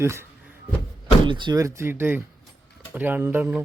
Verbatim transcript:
വിളിച്ചു വരുത്തിയിട്ട് രണ്ടെണ്ണം